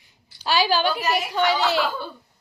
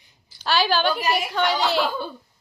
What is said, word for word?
আয় বাবাকে কেক খাওয়াই দে।